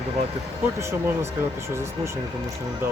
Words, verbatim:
Поки що можна сказати, що засмучені, тому що не дав